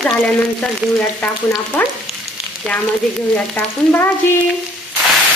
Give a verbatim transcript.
झाल्यानंतर घेऊयात टाकून आपण त्यामध्ये घेऊयात टाकून भाजी।